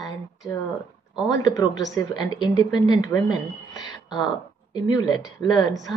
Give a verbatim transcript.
and uh, all the progressive and independent women uh, emulate, learn